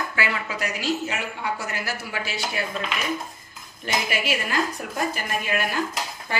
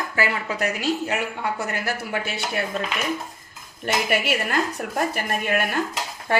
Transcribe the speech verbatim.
Fry ಮಾಡ್ಕೊಳ್ತಾ ಇದ್ದೀನಿ. ಎಳ್ಳು ಹಾಕೋದ್ರಿಂದ ತುಂಬ ಟೇಸ್ಟಿಯಾಗಿ ಬರುತ್ತೆ. ಲೈಟಾಗಿ ಇದನ್ನು ಸ್ವಲ್ಪ ಚೆನ್ನಾಗಿ ಎಳ್ಳನ್ನು ಫ್ರೈ